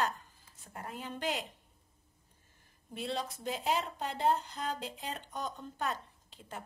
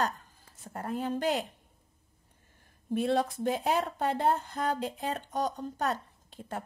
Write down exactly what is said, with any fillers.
Sekarang yang B. Bilox B R pada H B R O empat. Kita